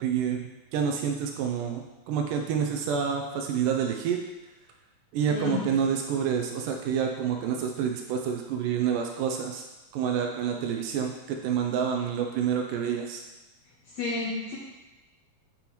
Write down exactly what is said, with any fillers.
y ya no sientes como, como que tienes esa facilidad de elegir y ya como que no descubres, o sea, que ya como que no estás predispuesto a descubrir nuevas cosas, como era en la televisión, que te mandaban lo primero que veías. Sí,